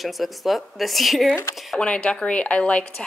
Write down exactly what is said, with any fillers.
looks look this year. When I decorate, I like to